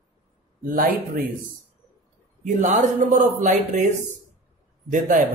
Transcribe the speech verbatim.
light rays, ये large number of light rays देता है